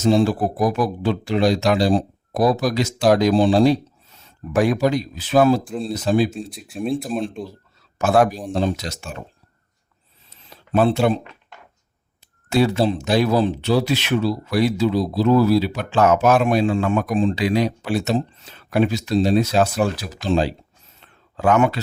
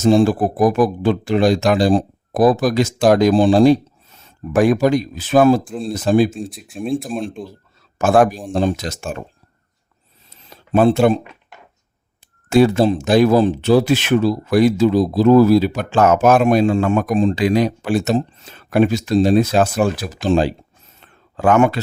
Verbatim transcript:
చేసినందుకు కోపోద్రిక్తుడైతాడేమో కోపగిస్తాడేమోనని భయపడి విశ్వామిత్రుడిని సమీపించి క్షమించమంటూ పదాభివందనం చేస్తారు. మంత్రం, తీర్థం, దైవం, జ్యోతిష్యుడు, వైద్యుడు, గురువు వీరి పట్ల అపారమైన నమ్మకం ఉంటేనే ఫలితం కనిపిస్తుందని శాస్త్రాలు చెబుతున్నాయి. రామకృష్ణ